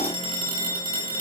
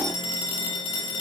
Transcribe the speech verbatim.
(no speech)